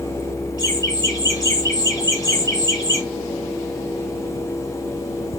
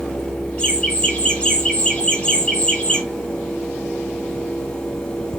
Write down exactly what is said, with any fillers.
(no speech)